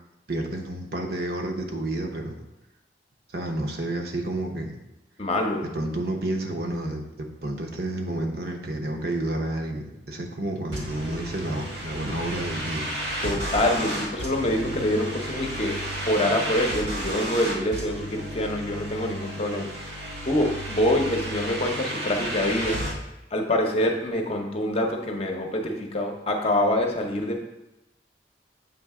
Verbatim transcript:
pierdes un par de horas de tu vida, pero, o sea, no se ve así como que de Malo. pronto uno piensa, bueno, de, de pronto este es el momento en el que tengo que ayudar a alguien. Ese es como cuando uno dice la, la buena obra del día. Total, mis hijos solo me dicen que le dieron cosas y que orara por ellos. Yo vengo de la iglesia, yo soy cristiano, yo no tengo ningún problema. Hugo, voy, el Señor me cuenta su trágica vida. Al parecer me contó un dato que me dejó petrificado. Acababa de salir de